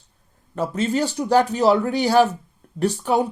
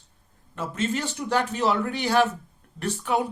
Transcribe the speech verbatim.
Now, previous to that, we already have discounted